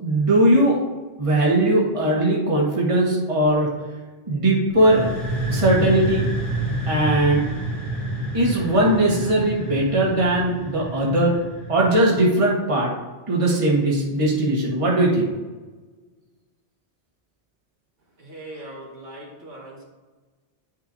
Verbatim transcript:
Do you value early confidence or deeper certainty? And is one necessarily better than the other or just different part to the same des- destination? What do you think? Hey, I would like to arrange